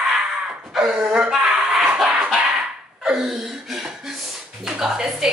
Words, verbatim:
You got this, Dave.